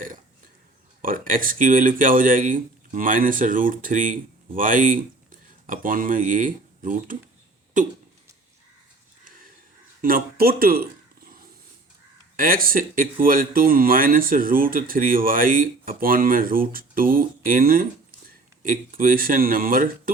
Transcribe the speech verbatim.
जाएगा। और x की वैल्यू क्या हो जाएगी, minus root three Y upon में ये रूट टू। ना put x equal to minus root three Y upon में root two in equation number two.